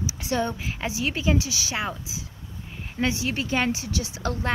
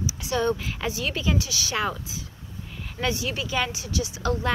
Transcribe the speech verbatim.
So as you begin to shout, and as you begin to just allow